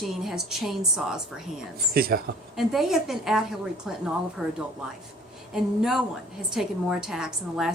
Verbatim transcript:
has chainsaws for hands. Yeah. And they have been at Hillary Clinton all of her adult life. And no one has taken more attacks in the last